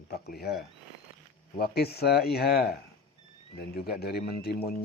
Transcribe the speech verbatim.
taqliha wa qissaiha, dan juga dari mentimunnya